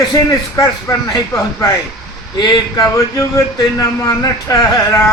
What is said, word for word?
किसी निष्कर्ष पर नहीं पहुंच पाए। एक अब जुग तिन मन ठहरा।